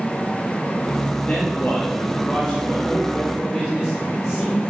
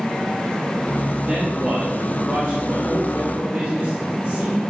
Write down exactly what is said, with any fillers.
Then what? Watching the whole Volvo business sink